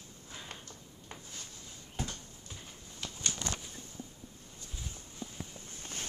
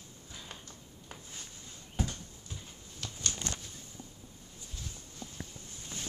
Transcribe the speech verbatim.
(no speech)